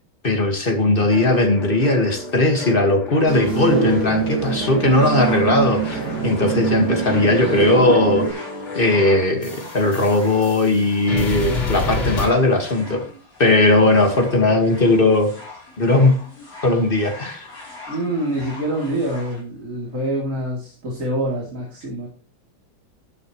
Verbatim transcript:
Pero el segundo día vendría el estrés y la locura de golpe, en plan, ¿qué pasó que no lo han arreglado? Y entonces ya empezaría, yo creo, eh, el robo y la parte mala del asunto. Pero bueno, afortunadamente duró, duró un- solo un día. Mm, ni siquiera un día, güey. Fue unas doce horas máximo.